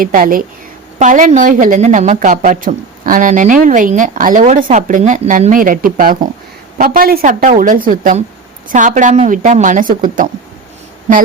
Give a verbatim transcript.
சேர்த்தாலே பல நோய்கள் இருந்து நம்ம காப்பாற்றும். ஆனா நினைவில் வைங்க, அளவோடு சாப்பிடுங்க, நன்மை இரட்டிப்பாகும். பப்பாளி சாப்பிட்டா உடல் சுத்தம், சாப்பிடாம விட்டா மனசு குத்தம்.